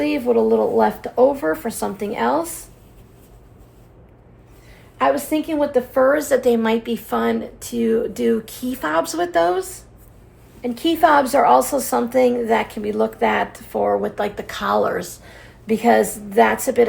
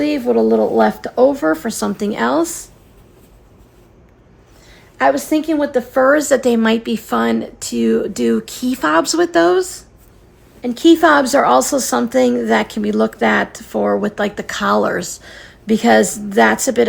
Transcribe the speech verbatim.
sleeve with a little left over for something else. I was thinking with the furs that they might be fun to do key fobs with those. And key fobs are also something that can be looked at for with like the collars, because that's a bit